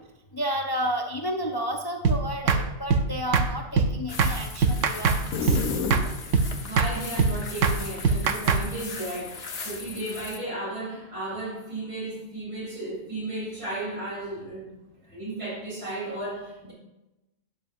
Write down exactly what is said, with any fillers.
They are uh, even the laws are provided, but they are not taking any action regarding this. Why they are not taking action? The point is that okay, day by day our our female female female child are uh, infecticide or